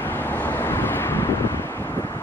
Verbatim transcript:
(no speech)